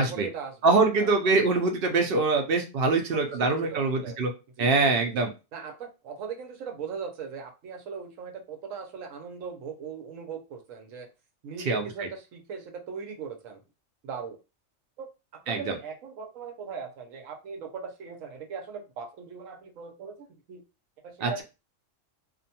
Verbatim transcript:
তখন আসবে। এটা আসবে। তখন কিন্তু বে অনুভূতিটা বেশ অ বেশ ভালোই ছিল। একটা দারুণ একটা অনুভূতি আসলে। ছিল। জি, জি। হ্যাঁ, একদম। না আপনার কথাতে কিন্তু সেটা বোঝা যাচ্ছে যে আপনি আসলে ওই সময়টা কতটা আসলে আনন্দ ভো ও অনুভব করছেন যে জি, নিজে কিছু অবশ্যই। একটা শিখে সেটা তৈরি করেছেন। দারুণ। তো আপনার কাছে একদম। এখন বর্তমানে কোথায় আছেন? যে আপনি দক্ষতা শিখেছেন, এটা কি আসলে বাস্তব জীবনে আপনি প্রয়োগ করেছেন? কি এটা শেখার আচ্ছা।